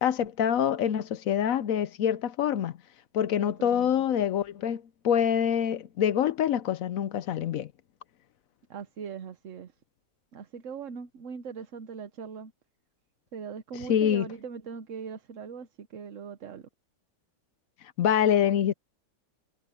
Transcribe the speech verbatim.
aceptado en la sociedad de cierta forma, porque no todo de golpe puede, de golpe las cosas nunca salen bien. Así es, así es. Así que bueno, muy interesante la charla. Te agradezco mucho y Sí, ahorita me tengo que ir a hacer algo, así que luego te hablo. vale, Denise.